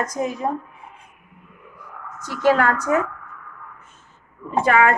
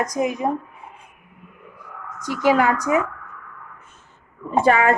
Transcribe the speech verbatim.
আছে, এই যে চিকেন আছে, যা